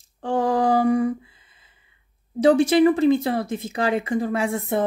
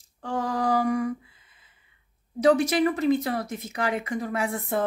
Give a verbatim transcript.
Um, de obicei nu primiți o notificare când urmează să